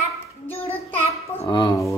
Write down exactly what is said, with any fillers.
जुड़ो tap